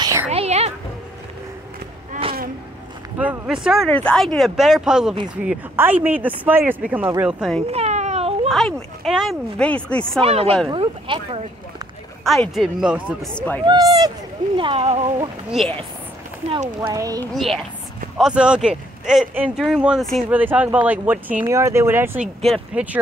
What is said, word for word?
Yeah, yeah. Um, but for starters, I did a better puzzle piece for you. I made the spiders become a real thing. No. I'm and I'm basically summoned eleven. Group effort. I did most of the spiders. What? No. Yes. No way. Yes. Also, okay, it, and during one of the scenes where they talk about like what team you are, they would actually get a picture